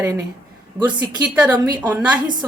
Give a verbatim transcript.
ਨੇ। ਗੁਰਸਿੱਖੀ ਧਰਮ ਵੀ ਓਨਾ ਹੀ